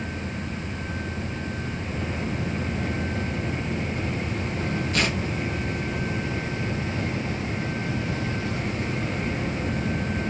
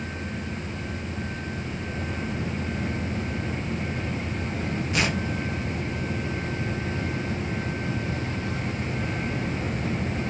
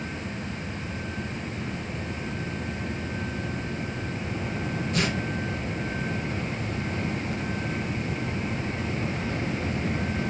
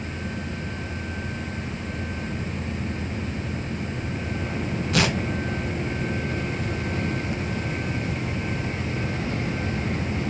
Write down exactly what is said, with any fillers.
(no speech)